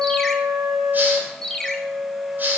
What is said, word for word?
(no speech)